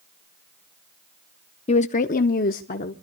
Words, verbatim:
He was greatly amused by the